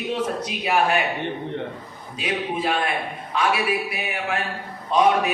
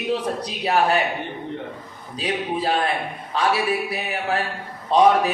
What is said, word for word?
तो सच्ची क्या है? देव पूजा है। आगे देखते हैं अपन और